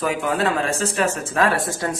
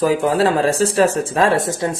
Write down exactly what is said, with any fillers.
so இப்போ வந்து நம்ம ரெசிஸ்டர்ஸ் வச்சு தான் ரெசிஸ்டன்ஸ்